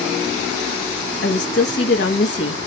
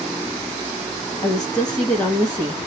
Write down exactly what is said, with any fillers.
I was still seated on Missy